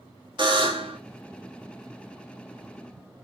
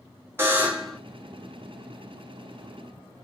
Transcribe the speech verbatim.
(no speech)